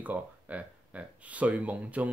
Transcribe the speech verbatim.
個誒誒睡夢中